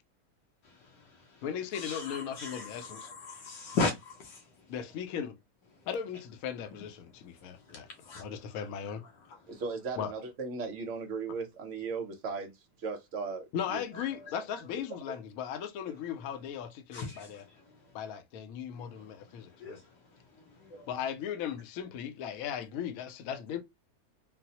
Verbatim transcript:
When they say they don't know nothing of the essence, they're speaking. I don't need to defend their position, to be fair. Like, I'll just defend my own. So is that but, another thing that you don't agree with on the E O besides just... Uh, no, I agree. That's that's Basil's language, but I just don't agree with how they articulate by their, by like their new modern metaphysics. Yes. But I agree with them simply. Like, yeah, I agree. That's that's big.